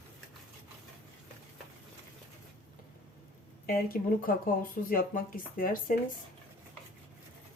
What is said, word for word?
Eğer ki bunu kakaosuz yapmak isterseniz